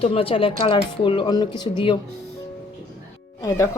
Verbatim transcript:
তোমরা চাইলে কালারফুল অন্য কিছু দিও। দেখো